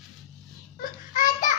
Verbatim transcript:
Ada.